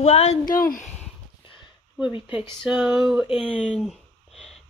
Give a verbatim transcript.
Random will be picked. So in